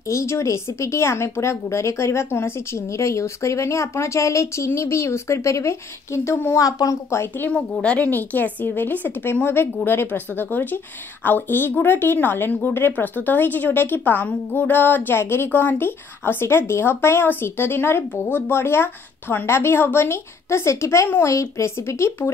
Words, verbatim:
यही जो रेसिपीटी आमे पूरा गुड़े करवा कौन से चीनी यूज करवानी आपड़ चाहिए चीनी भी यूज करेंगे किंतु मु आपन को कही मो गुड़े नहीं आसबी बोली से मुझे गुड़े प्रस्तुत करुँची आउ यही गुड़टी नलेन गुड़े प्रस्तुत होती जोटा कि पाम गुड़ जैगेरी कहती आटा देहपाई आ शीत दिन में बहुत बढ़िया ठंडा भी हेनी तो से मुझे रेसिपीटी पूरा